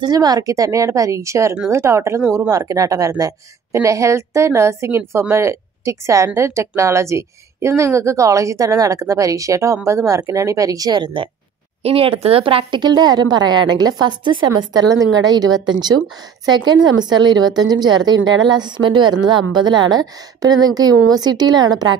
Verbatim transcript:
ഇരുപത്തഞ്ച് മാർക്കിൽ തന്നെയാണ് പരീക്ഷ വരുന്നത്. ടോട്ടൽ നൂറ് മാർക്കിനായിട്ടാണ് വരുന്നത്. പിന്നെ health, nursing, informatics and technology ഇത് നിങ്ങൾക്ക് കോളേജിൽ തന്നെ നടക്കുന്ന പരീക്ഷ കേട്ടോ. ഒമ്പത് മാർക്കിനാണ് ഈ പരീക്ഷ വരുന്നത്. ഇനി അടുത്തത് പ്രാക്ടിക്കലിൻ്റെ കാര്യം പറയുകയാണെങ്കിൽ ഫസ്റ്റ് സെമസ്റ്ററിൽ നിങ്ങളുടെ ഇരുപത്തഞ്ചും സെക്കൻഡ് സെമസ്റ്ററിൽ ഇരുപത്തഞ്ചും ചേർത്ത് ഇൻറ്റേർണൽ അസസ്മെൻറ്റ് വരുന്നത് അമ്പതിലാണ്. പിന്നെ നിങ്ങൾക്ക് യൂണിവേഴ്സിറ്റിയിലാണ് പ്രാക്ടി